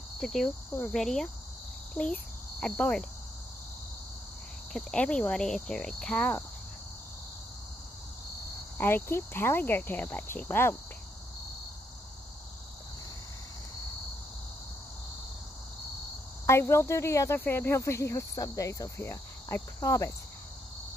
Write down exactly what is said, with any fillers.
to do for a video, please? I'm bored. Because everybody is doing calls. And I keep telling her to, but she won't. I will do the other fan mail videos someday, Sophia. I promise.